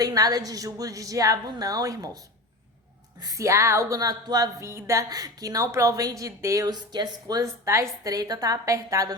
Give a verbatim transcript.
tem nada de jugo de diabo não, irmãos. Se há algo na tua vida que não provém de Deus, que as coisas tá estreita, tá apertada,